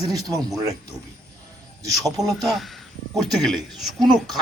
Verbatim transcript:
জিনিস তোমার মনে রাখতে হবে যে সফলতা করতে গেলে কোনো